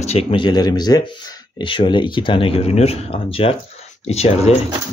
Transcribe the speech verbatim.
çekmecelerimize. Şöyle iki tane görünür ancak içeride